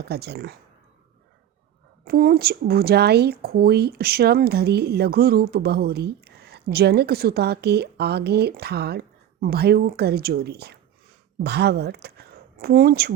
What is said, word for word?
का जन्म। पूंछ भुजाई खोई श्रम धरी लघु रूप बहोरी, जनक सुता के आगे ठाड़ भयउ कर जोरी। भावार्थ, पूंछ